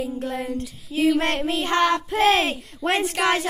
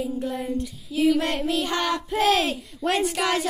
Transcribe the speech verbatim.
England, you make me happy when skies are